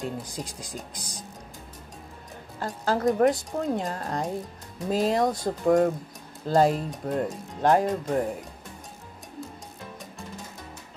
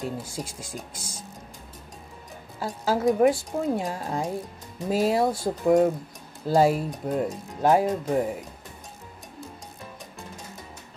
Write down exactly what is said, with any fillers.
nineteen sixty-six. Ang, ang reverse po niya ay male superb lyrebird. lyrebird.